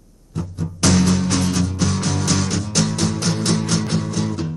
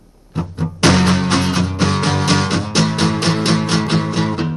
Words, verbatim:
(no speech)